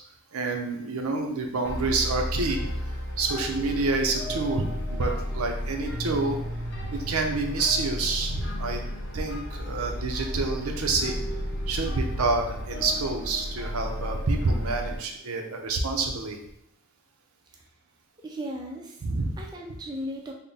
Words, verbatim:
And you know, the boundaries are key. Social media is a tool, but like any tool, it can be misused. I think uh, digital literacy should be taught in schools to help uh, people manage it responsibly. Yes, I can relate